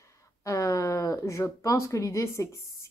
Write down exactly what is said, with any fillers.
Euh, je pense que l'idée, c'est